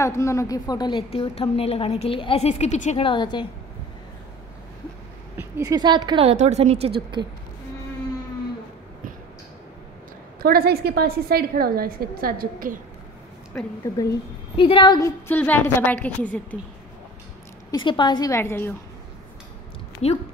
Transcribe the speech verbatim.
तुम दोनों की फ़ोटो लेती हूँ थंबनेल लगाने के लिए। ऐसे इसके पीछे खड़ा हो जाता है, इसके साथ खड़ा हो जाता, थोड़ा सा नीचे झुक के, थोड़ा सा इसके पास इस साइड खड़ा हो जाए, इसके साथ झुक के। अरे तो गई, इधर आओगी, चल बैठ जा, बैठ के खींच देती हूँ, इसके पास ही बैठ जाइयो। यू